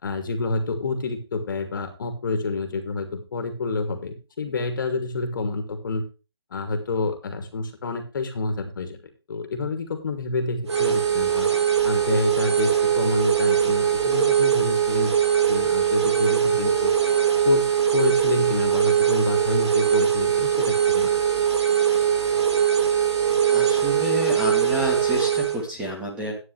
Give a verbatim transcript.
আ যেগুলো হয়তো অতিরিক্ত ব্যয় বা অপ্রয়োজনীয় যেগুলো হয়তো পরে করলেও হবে। সেই ব্যয়টা যদি আসলে কমান তখন আ হয়তো আ সমস্যাটা অনেকটাই সমাধান হয়ে যাবে। তো এভাবে কি কখনো ভেবে দেখেছিলেন আ বা আ ব্যয়টা যে একটু কমানো যায় কিনা? এটা নিয়ে কখনো ভেবেছিলেন কিনা? আর যদি ভেবে থাকেন তো কর করেছিলেন কিনা বা হয়তো কোনো বাধার মুখে পড়েছিলেন কিনা সেটা একটু জানাবেন। আসলে আমরা চেষ্টা করছি আমাদের